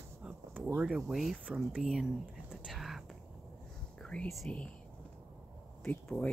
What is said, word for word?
a board away from being at the top. Crazy. Big boy.